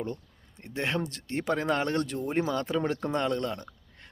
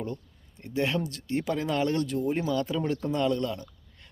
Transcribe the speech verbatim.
ഇദ്ദേഹം ഈ പറയുന്ന ആളുകൾ ജോലി മാത്രം എടുക്കുന്ന ആളുകളാണ്.